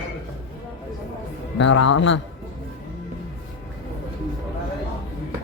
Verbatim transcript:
Meron na.